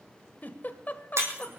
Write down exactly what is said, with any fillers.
(no speech)